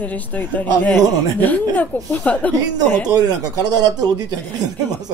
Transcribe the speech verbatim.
する人いたりで、ね、なんだここはと思って。インドのトイレなんか体洗ってるおじいちゃんじゃないですか。